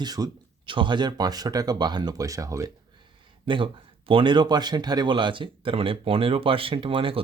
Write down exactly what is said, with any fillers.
সুদ ছ হাজার পাঁচশো টাকা বাহান্ন পয়সা হবে। দেখো পনেরো পার্সেন্ট হারে বলা আছে, তার মানে পনেরো পার্সেন্ট মানে কত,